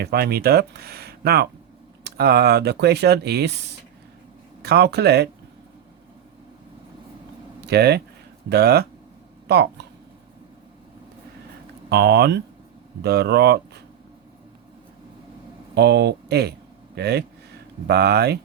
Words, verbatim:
five meter. Now, uh, the question is calculate okay the torque on the rod O A okay by